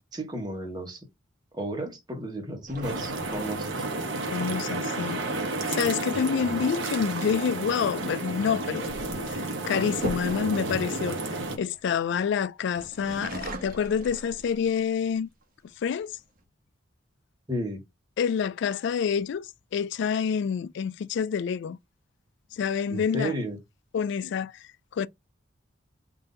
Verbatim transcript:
Sí, como de los obras, por decirlo así, más famosas. Famosas, sí. ¿Sabes qué también vi? Que yo dije, wow, pero no, pero carísimo. Además me pareció, estaba la casa, ¿te acuerdas de esa serie Friends? Sí, Es la casa de ellos hecha en, en fichas de Lego. O sea, ¿en venden la serio? con esa, con